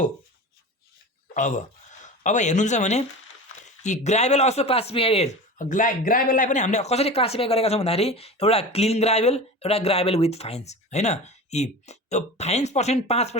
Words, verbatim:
अब अब हेर्नुहुन्छ भने यी ग्राभेल अल्सो क्लासिफाइड एज ग्रा ग्राभेललाई पनि हामीले कसरी क्लासिफाई गरेका छौँ भन्दाखेरि एउटा क्लिन ग्राभेल एउटा ग्राभेल विथ फाइन्स हैन यी यो फाइन्स पर्सेन्ट पाँच